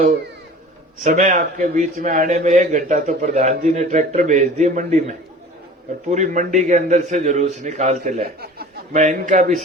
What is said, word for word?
समय आपके बीच में आने में एक घंटा तो प्रधान जी ने ट्रैक्टर भेज दिए मंडी में और पूरी मंडी के अंदर से जुलूस निकालते लाए। मैं इनका भी